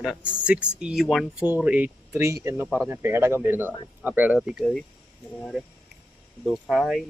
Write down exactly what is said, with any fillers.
Six E one four eight three എന്ന് പറഞ്ഞ പേടകം വരുന്നതാണ്. ആ പേടകത്തിൽ കയറി നേരെ ദുബായ്